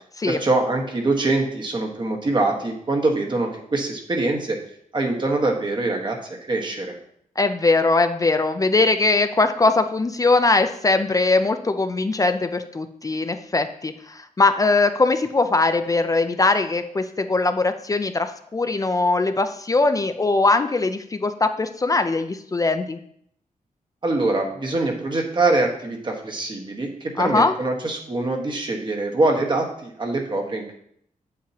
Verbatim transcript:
Sì. Perciò anche i docenti sono più motivati quando vedono che queste esperienze aiutano davvero i ragazzi a crescere. È vero, è vero. Vedere che qualcosa funziona è sempre molto convincente per tutti, in effetti. Ma, uhm, come si può fare per evitare che queste collaborazioni trascurino le passioni o anche le difficoltà personali degli studenti? Allora, bisogna progettare attività flessibili che Ah-ah, permettono a ciascuno di scegliere ruoli adatti alle proprie